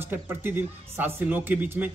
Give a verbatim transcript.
है प्रतिदिन सात से नौ के बीच में।